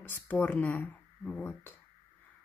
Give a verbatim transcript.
спорная. Вот.